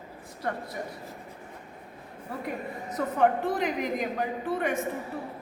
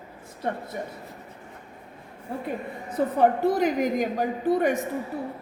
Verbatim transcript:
structure. Okay, so for two variable two raised to two